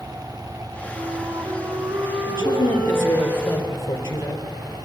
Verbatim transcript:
Children in Israel felt the fortunate